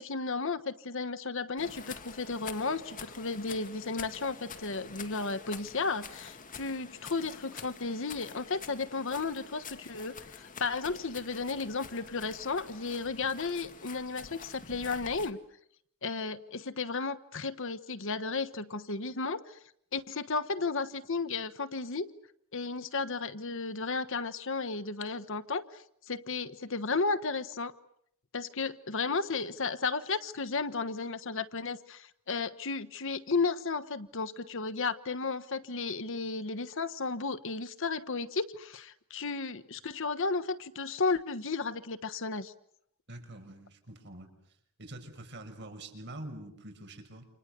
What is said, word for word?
films normaux, en fait, les animations japonaises, tu peux trouver des romances, tu peux trouver des, des animations en fait euh, du genre euh, policière. Tu, tu trouves des trucs fantasy. Et en fait, ça dépend vraiment de toi ce que tu veux. Par exemple, si je devais donner l'exemple le plus récent, j'ai regardé une animation qui s'appelait Your Name. Euh, et c'était vraiment très poétique. J'ai adoré, je te le conseille vivement. Et c'était en fait dans un setting euh, fantasy et une histoire de, ré- de, de réincarnation et de voyage dans le temps. C'était, c'était vraiment intéressant. Parce que vraiment, c'est, ça, ça reflète ce que j'aime dans les animations japonaises. Euh, tu, tu es immersé en fait dans ce que tu regardes, tellement en fait les, les, les dessins sont beaux et l'histoire est poétique. Tu, ce que tu regardes en fait, tu te sens le vivre avec les personnages. D'accord, ouais, je comprends. Ouais. Et toi, tu préfères les voir au cinéma ou plutôt chez toi?